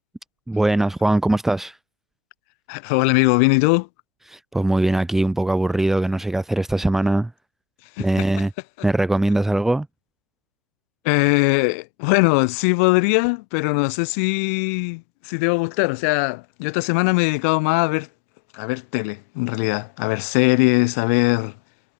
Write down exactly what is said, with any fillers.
Buenas, Juan, ¿cómo estás? Hola amigo, ¿bien y tú? Pues muy bien aquí, un poco aburrido, que no sé qué hacer esta semana. ¿Me, me recomiendas algo? Eh, bueno, sí podría, pero no sé si, si te va a gustar. O sea, yo esta semana me he dedicado más a ver, a ver tele, en realidad. A ver series, a ver